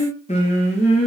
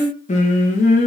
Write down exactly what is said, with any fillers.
Mm-hmm.